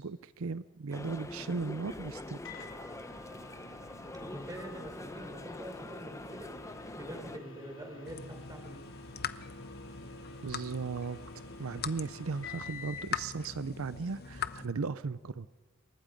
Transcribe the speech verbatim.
che vi adoro di Shenmue بالظبط. وبعدين يا سيدي هناخد برضو الصلصة دي بعديها هندلقها في المكرونة.